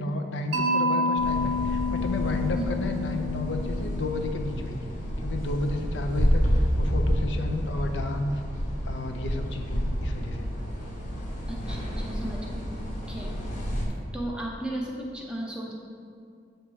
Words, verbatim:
Now nine to four हमारे पास time है, but हमें वाइंड अप करना है नाइन नौ बजे से दो बजे के बीच में, क्योंकि दो बजे से चार बजे तक फोटो सेशन और डांस और ये सब चीज़ें इस वजह से। अच्छा अच्छा समझ गई। ठीक है, तो आपने वैसे कुछ अ, सोच